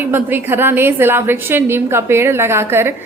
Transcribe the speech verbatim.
मंत्री खन्ना ने जिला वृक्ष नीम का पेड़ लगाकर